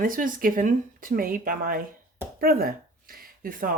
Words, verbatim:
This was given to me by my brother, who thought